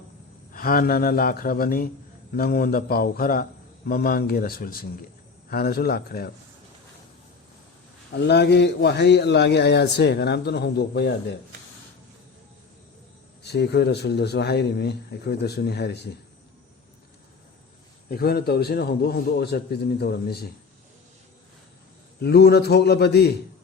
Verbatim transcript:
हानना लाख्रबनी नंगोंदा पाउ खरा ममांगे रसूल सिंगे हानसु लाख्रे अल्लाह की वही अल्लाह की आयत से कनाम तो होंदोक पया दे सी कोई रसूल दसु हायरिमी एकोय दसुनी हायरिसी एकोय न तौरसिन होंदो होंदो ओ चटपि दुनी तौरमनिसी लूना थोकलबदी